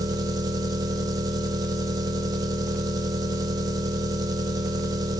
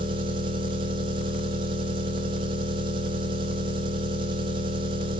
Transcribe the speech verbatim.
(no speech)